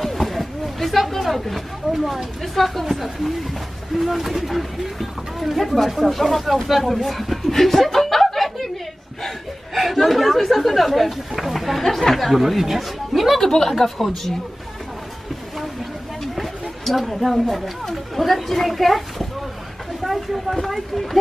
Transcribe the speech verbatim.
Hesaptan aldın. Hesaptan hesaptan. Hep baştan. Ama ben de hesaptan. Nie mogę, bo Aga wchodzi. Dobra, dam wodę. Podać ci rękę? Uważajcie, uważajcie.